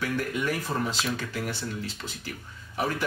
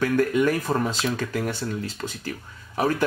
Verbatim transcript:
depende la información que tengas en el dispositivo. Ahorita